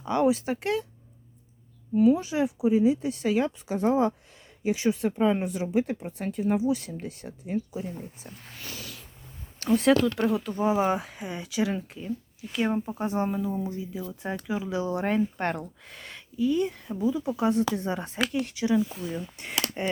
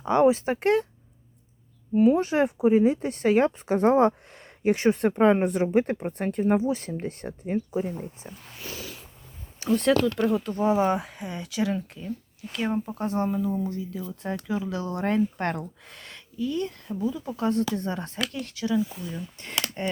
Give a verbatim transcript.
А ось таке може вкорінитися, я б сказала, якщо все правильно зробити, процентів на вісімдесят він вкоріниться. Ось я тут приготувала черенки, які я вам показувала в минулому відео. Це Coeur d'Alene Pearl. І буду показувати зараз, як я їх черенкую.